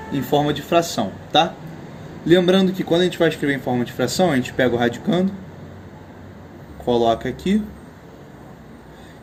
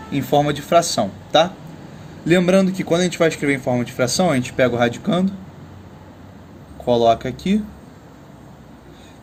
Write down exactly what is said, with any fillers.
em forma de fração, tá? Lembrando que quando a gente vai escrever em forma de fração, a gente pega o radicando, coloca aqui